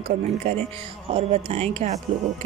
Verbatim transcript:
comment करें और बताएं कि आप लोगों के